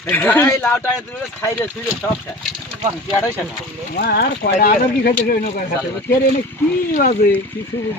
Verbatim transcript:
এই লাউটা তুমি খাইরে ছুইরে সব খায় বাহ কেডাই খায় মা আর কয়টা আদর কি খাইতে কই না করে খাতে তেরে নে কি বাজে কিছু